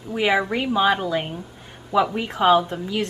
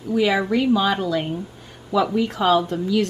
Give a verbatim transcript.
we are remodeling what we call the music